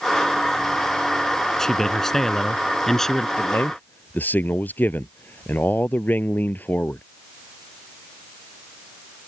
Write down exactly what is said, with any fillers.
She bade her stay a little, and she would... At length the signal was given, and all the ring leaned forward.